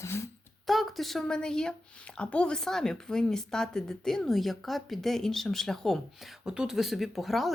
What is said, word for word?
Так, ти що в мене є? Або ви самі повинні стати дитиною, яка піде іншим шляхом. Отут ви собі пограли,